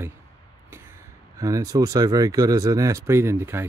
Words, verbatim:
And it's also very good as an airspeed indicator.